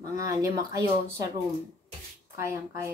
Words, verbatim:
mga lima kayo sa room. Kayang-kaya